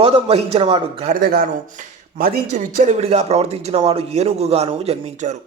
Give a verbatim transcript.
క్రోధం వహించిన వాడు గాడిదగాను, మదించి విచ్చలవిడిగా ప్రవర్తించిన వాడు ఏనుగుగాను జన్మించారు.